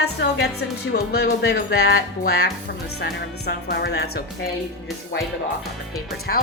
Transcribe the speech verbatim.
Still gets into a little bit of that black from the center of the sunflower. That's okay. You can just wipe it off on the paper towel.